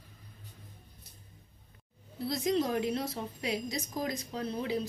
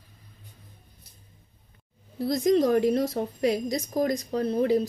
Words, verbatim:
Using Arduino software, this code is for Node M